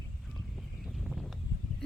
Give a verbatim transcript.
(no speech)